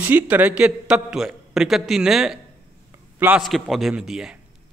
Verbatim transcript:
इसी तरह के तत्व प्रकृति ने प्लास के पौधे में दिए हैं।